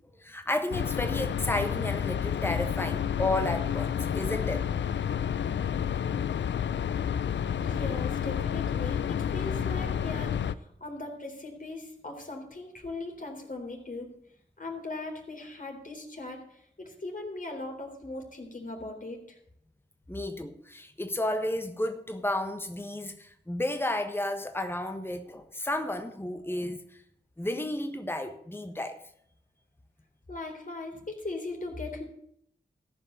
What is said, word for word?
I think it's very exciting and a little terrifying all at once, isn't it? Yes, definitely. It feels like we are on the precipice of something truly transformative. I'm glad we had this chat. It's given me a lot of more thinking about it. Me too. It's always good to bounce these big ideas around with someone who is willingly to dive, deep dive. Likewise, it's easy to get